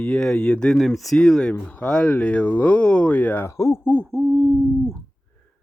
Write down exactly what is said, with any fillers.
є єдиним цілим. Алілуя! Ху-ху-ху!